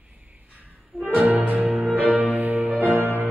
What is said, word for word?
(no speech)